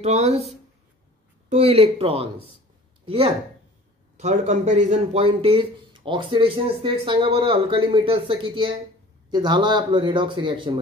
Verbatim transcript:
electrons, two electrons. Clear? Third comparison point is oxidation state. सांगा बरं alkali मेटल्सचं किती आहे? ते झालं आपलं redox reaction.